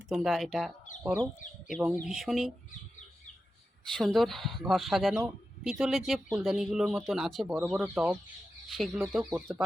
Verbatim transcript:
তোমরা এটা করো এবং ভীষণই সুন্দর ঘর সাজানো। পিতলের যে ফুলদানিগুলোর মতন আছে বড় বড় টব, সেগুলোতেও করতে পারো।